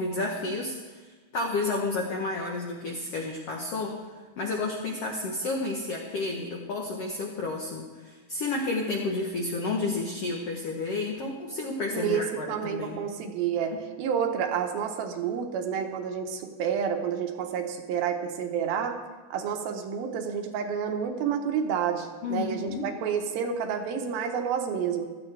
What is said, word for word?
desafios, talvez alguns até maiores do que esses que a gente passou, mas eu gosto de pensar assim, se eu venci aquele, eu posso vencer o próximo. Se naquele tempo difícil eu não desisti, eu perseverei, então eu consigo perseverar. Isso também vou conseguir. É. E outra, as nossas lutas, né, quando a gente supera, quando a gente consegue superar e perseverar, as nossas lutas a gente vai ganhando muita maturidade, uhum. né, e a gente vai conhecendo cada vez mais a nós mesmos.